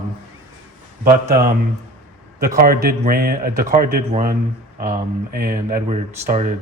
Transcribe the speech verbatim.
But um, the car did ran. The car did run, um, and Edward started